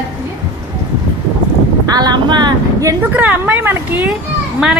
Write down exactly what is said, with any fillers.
వాళ్ళ అమ్మ ఎందుకురా అమ్మాయి మనకి మన